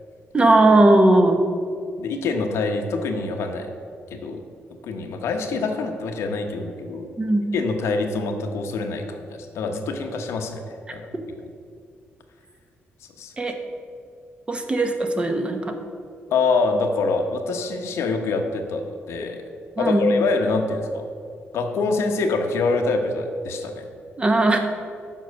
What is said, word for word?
あで、意見の対立、特にわかんないけど、特に、まあ、外資系だからってわけじゃないけど、うん、意見の対立を全く恐れない感じです。だからずっと喧嘩してますけどね。そうそう。え、お好きですかそういうのなんか。ああ、だから私自身はよくやってたので、あ、だからいわゆるなんていうんですか、学校の先生から嫌われるタイプでしたね。ああ。